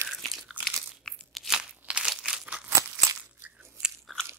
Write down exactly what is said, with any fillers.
(no speech)